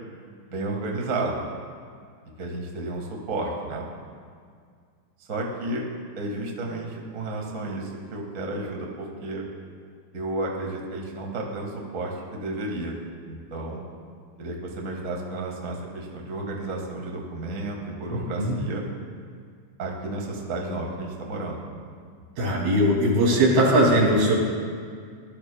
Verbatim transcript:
bem organizado e que a gente teria um suporte, né? Só que é justamente com relação a isso que eu quero ajuda, porque eu acredito que a gente não está tendo o suporte que deveria. Então, queria que você me ajudasse com relação a essa questão de organização de documento e burocracia aqui nessa cidade nova que a gente está morando. Tá, e, e você está fazendo o seu...